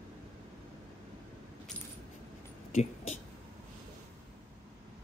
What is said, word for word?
元気。